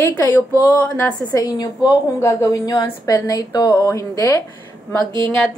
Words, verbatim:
Okay, kayo po, nasa sa inyo po kung gagawin nyo ang spell na ito o hindi. Mag-ingat